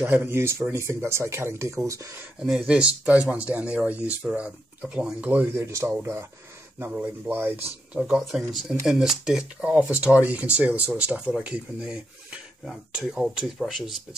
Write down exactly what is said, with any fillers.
I haven't used for anything but, say, cutting decals. And there, there's those ones down there I use for uh, applying glue. They're just old uh, number eleven blades. So I've got things in, in this office tidy. You can see all the sort of stuff that I keep in there. Um, two old toothbrushes, bits